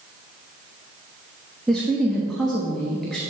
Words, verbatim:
This reading had puzzled me extremely.